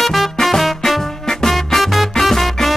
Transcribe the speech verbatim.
(no speech)